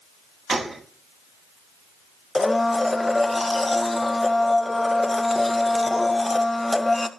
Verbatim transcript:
(no speech)